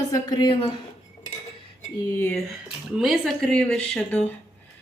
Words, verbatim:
закрила. І ми закрили ще до